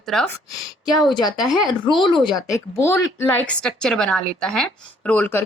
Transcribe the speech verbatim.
तरफ क्या हो जाता है, रोल हो जाता है, एक बॉल लाइक स्ट्रक्चर बना लेता है रोल कर